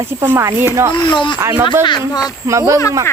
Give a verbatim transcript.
สิประมาณนี้เนาะ นมๆ อ่านมาเบิ่ง มะขามพร้อม มาเบิ่ง โอ้ มะ